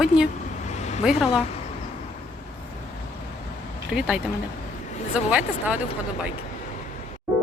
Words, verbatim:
Сьогодні виграла. Привітайте мене. Не забувайте ставити вподобайки.